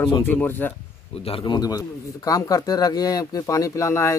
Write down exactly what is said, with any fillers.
मंत्री मोर्चा झारखंड मंत्री काम करते रहिए कि पानी पिलाना है।